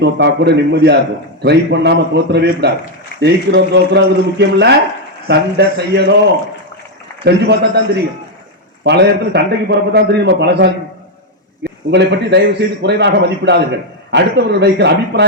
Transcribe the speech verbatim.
தோத்தா கூட நிம்மதியா இருக்கும். ட்ரை பண்ணாம தோத்துறவே கூடாது. ஜெயிக்கிறோம் தோக்குறோங்கிறது முக்கியம் இல்ல, சண்டை செய்யணும். செஞ்சு பார்த்தா தான் தெரியும். பல இடத்துல சண்டைக்கு போறப்ப தான் தெரியும் பலசாலி. உங்களை பற்றி தயவு செய்து குறைவாக மதிப்பிடாதீர்கள். அடுத்தவர்கள் வைக்கிற அபிப்பிராயம்